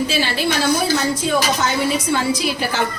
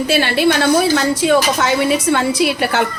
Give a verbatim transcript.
ఇంతేనండి. మనము మంచి ఒక ఫైవ్ మినిట్స్ మంచి ఇట్లా కలుపు